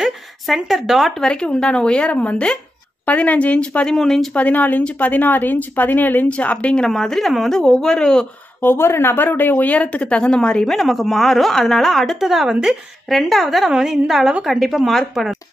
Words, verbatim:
Centre dot வரைக்கும் உண்டான உயரம் வந்து பதினஞ்சு இன்ச் பதிமூணு இன்ச் பதினாலு இன்ச் பதினாறு இன்ச் பதினேழு இன்ச் அப்படிங்கிற மாதிரி நம்ம வந்து ஒவ்வொரு ஒவ்வொரு நபருடைய உயரத்துக்கு தகுந்த மாதிரியுமே நமக்கு மாறும். அதனால அடுத்ததா வந்து ரெண்டாவதா நம்ம வந்து இந்த அளவு கண்டிப்பா மார்க் பண்ணணும்.